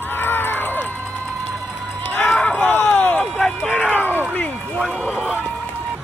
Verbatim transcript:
Ow! Ow! Ow! That minnow!